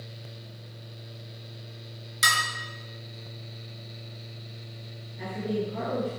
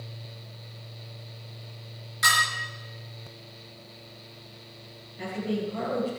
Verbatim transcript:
After being partly